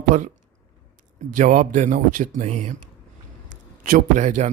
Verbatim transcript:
पर जवाब देना उचित नहीं है, चुप रह जाना